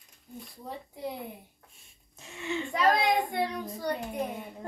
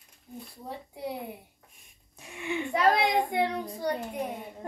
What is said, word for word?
Un suéter. ¿Sabes hacer un suéter?